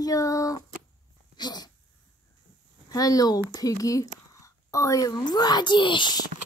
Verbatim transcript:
Yeah. Hello, Piggy. I am Radish.